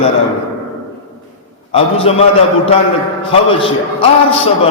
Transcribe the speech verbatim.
براو ابو زما دا بوټان خو شي ار صبر